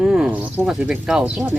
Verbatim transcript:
อืมพวกก็สิเป็นเก้าตัว